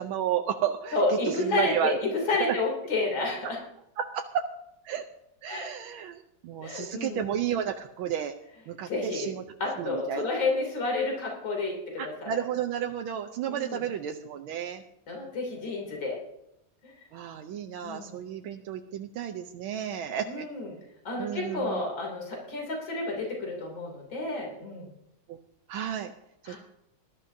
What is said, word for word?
様をそう、いぶされていぶされてオッケーな。もうすすけてもいいような格好で向かって仕ぜひ、事するみあと、たいな。その辺に座れる格好で行ってくだあ、さい。なるほどなるほど。その場で食べるんですもんね。うん、ぜひジーンズで。ああ、いいな、そううん。いうイベント行ってみたいですうね。ん、あうの、結ん。構、あの、さ検索すれば出てくると思うので、うん。お、はい。じゃ